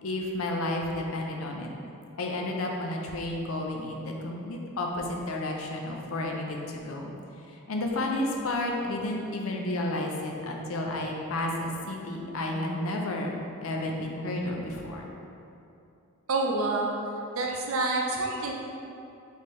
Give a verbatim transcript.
if my life depended on it. I ended up on a train going in the complete opposite direction of where I needed to go. And the funniest part, I didn't even realize it until I passed a city I had never even been heard of before. Oh wow, that's like something